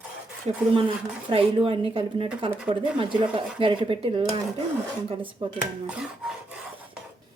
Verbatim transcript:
ఎప్పుడు మన ఫ్రైలు అన్నీ కలిపినట్టు కలపకూడదు, మధ్యలో గరిటె పెట్టి ఇలా అంటే మొత్తం కలిసిపోతుంది అన్నమాట.